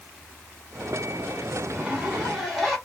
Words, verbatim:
(no speech)